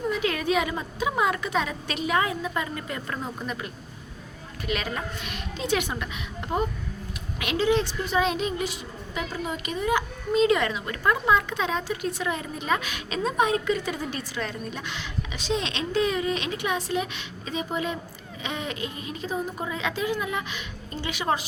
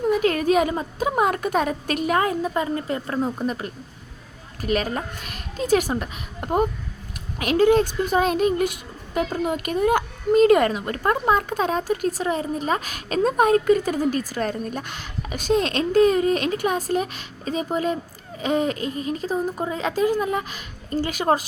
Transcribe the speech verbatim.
എന്നിട്ട് എഴുതിയാലും അത്ര മാർക്ക് തരത്തില്ല എന്ന് പറഞ്ഞ് പേപ്പർ നോക്കുന്ന പിള്ളേരല്ല ടീച്ചേഴ്സുണ്ട്. അപ്പോൾ എൻ്റെ ഒരു എക്സ്പീരിയൻസ് ആണ്, എൻ്റെ ഇംഗ്ലീഷ് പേപ്പർ നോക്കിയത് ഒരു മീഡിയം ആയിരുന്നു. ഒരുപാട് മാർക്ക് തരാത്തൊരു ടീച്ചറും ആയിരുന്നില്ല, എന്നാൽ വാരിക്കുരി തരുന്ന ടീച്ചറും ആയിരുന്നില്ല. പക്ഷേ എൻ്റെ ഒരു എൻ്റെ ക്ലാസ്സിൽ ഇതേപോലെ എനിക്ക് തോന്നുന്നു കുറേ അത്യാവശ്യം നല്ല ഇംഗ്ലീഷ് കുറച്ച്